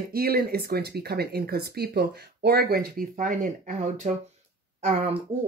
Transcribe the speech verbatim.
healing is going to be coming in because people are going to be finding out um, who